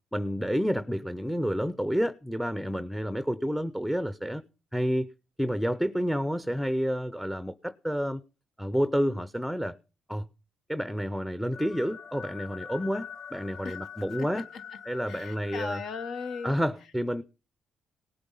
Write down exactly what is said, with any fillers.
Mình để ý nha, đặc biệt là những cái người lớn tuổi á, như ba mẹ mình hay là mấy cô chú lớn tuổi á là sẽ hay khi mà giao tiếp với nhau á, sẽ hay, ơ, gọi là, một cách, ơ, ờ, vô tư họ sẽ nói là "Ồ, cái bạn này hồi này lên ký dữ, ô, bạn này hồi này ốm quá, bạn này hồi này mặt mụn quá", hay là "Bạn này, ờ" Trời ơi! à, thì mình